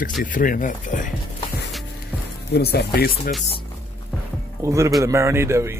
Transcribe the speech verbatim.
sixty-three in that thigh. We're gonna start basting this with a little bit of the marinade that we